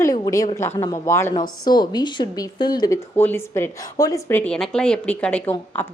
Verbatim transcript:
உடையவர்களாக நம்ம வாழணும். So we should be filled with Holi spirit. Holi spirit எனக்கெல்லாம் எப்படி கிடைக்கும் அப்படி